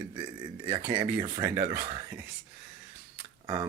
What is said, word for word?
I can't be your friend otherwise. Um,